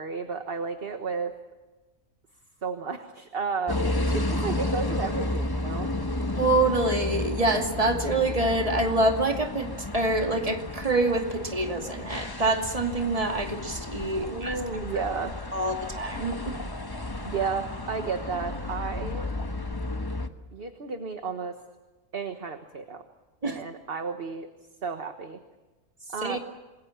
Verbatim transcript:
but I like it with so much. Um, it's just like it does everything, you know? Totally. Yes, that's really good. I love like a pot- or like a curry with potatoes in it. That's something that I could just eat yeah. all the time. Yeah, I get that. I you can give me almost any kind of potato, and I will be so happy. Same. Um,